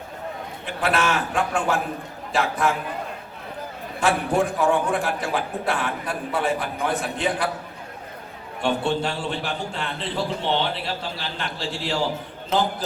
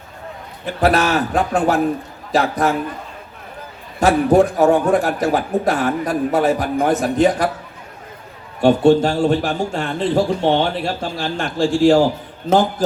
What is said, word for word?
พนารับรางวัลจากทางท่านผู้รองผู้ว่าการจังหวัดมุกดาหารท่านวลัยพันธ์น้อยสันเทียครับขอบคุณทางโรงพยาบาลมุกดาหารโดยเฉพาะคุณหมอนะครับทำงานหนักเลยทีเดียวน็อก